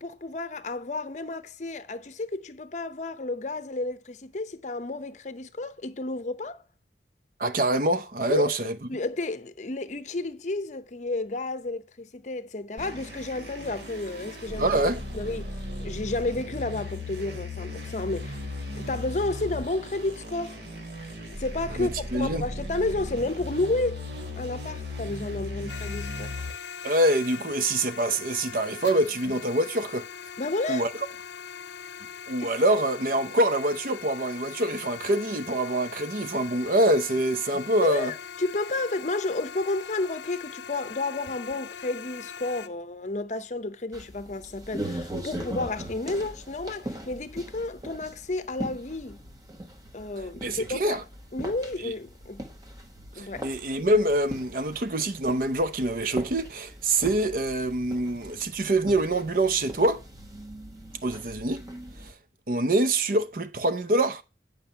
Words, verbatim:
pour pouvoir avoir même accès à... Tu sais que tu peux pas avoir le gaz et l'électricité si tu as un mauvais crédit score, ils te l'ouvrent pas. Ah, carrément? Ah ouais, non, je savais pas. Le- t'es- Les utilities, qui est gaz, électricité, et cetera, de ce que j'ai entendu, après, euh, est-ce que j'ai Ah entendu ouais. des conneries. J'ai jamais vécu là-bas pour te dire cent pour cent, mais tu as besoin aussi d'un bon crédit score. C'est pas Ah, que mais forcément pour t'imagines? acheter ta maison, c'est même pour louer un appart, tu as besoin d'un bon crédit score. Ouais, et du coup, et si c'est pas, si t'arrives pas, bah tu vis dans ta voiture, quoi. Ben voilà, Ou alors, ou alors, euh, mais encore la voiture, pour avoir une voiture, il faut un crédit. Et pour avoir un crédit, il faut un bon. Ouais, c'est, c'est un peu. euh, tu peux pas en fait. Moi, je, je peux comprendre, ok, que tu peux- dois avoir un bon crédit score, euh, notation de crédit, je sais pas comment ça s'appelle, pour pouvoir acheter une maison, c'est normal. Mais depuis quand ton accès à la vie euh, Mais de c'est ton... clair. Mais oui, euh, bref. Et, et même euh, un autre truc aussi qui est dans le même genre qui m'avait choqué, c'est euh, si tu fais venir une ambulance chez toi, aux États-Unis, on est sur plus de trois mille dollars.